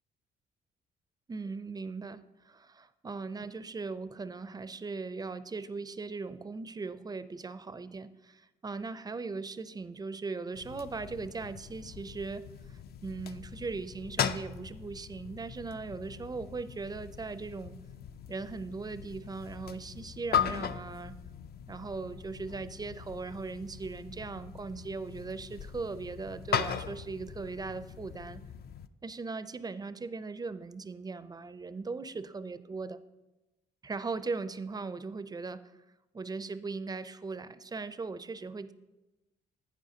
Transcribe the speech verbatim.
嗯，明白。哦，那就是我可能还是要借助一些这种工具会比较好一点。啊，那还有一个事情就是有的时候吧，这个假期其实，嗯，出去旅行什么的也不是不行，但是呢，有的时候我会觉得在这种人很多的地方，然后熙熙攘攘啊，然后就是在街头，然后人挤人这样逛街，我觉得是特别的，对我来说是一个特别大的负担。但是呢，基本上这边的热门景点吧，人都是特别多的。然后这种情况我就会觉得，我真是不应该出来。虽然说我确实会